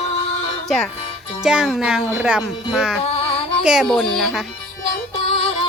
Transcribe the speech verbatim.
จะจ้างนางรำมาแก้บนนะคะ